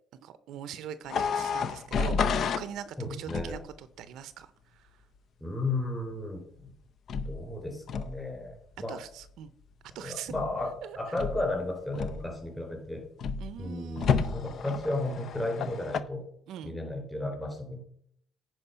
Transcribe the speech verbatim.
なんか面白い感じがしたんですけど、他になんか特徴的なこね。とってありますか？うーん、どうですかね。あとは普通、うん。あと普通。まあ、あ明るくはなりますよね、昔に比べて。うーうん、なんかん。昔は本当暗いとこじゃないとうん。見れないっていうのありましたね。